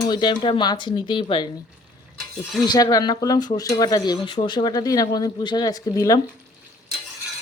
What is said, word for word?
ওই টাইমটা মাছ নিতেই পারিনি। পুঁই শাক রান্না করলাম সর্ষে বাটা দিয়ে। আমি সর্ষে বাটা দিই না কোনোদিন, পুঁই শাক আজকে দিলাম।